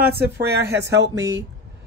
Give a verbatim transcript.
Responsive prayer has helped me